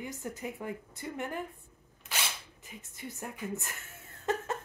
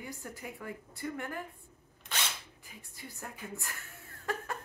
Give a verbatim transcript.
It used to take like two minutes. It takes two seconds.